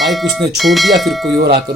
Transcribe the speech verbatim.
pipe उसने छोड़ दिया, फिर कोई और आकर